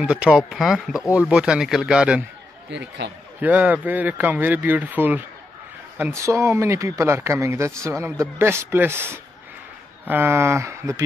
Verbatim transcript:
The top, huh? The old botanical garden. Very calm. Yeah, very calm, very beautiful. And so many people are coming. That's one of the best place. Uh, the people